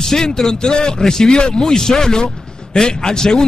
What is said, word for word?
Centro entró, recibió muy solo eh, al segundo.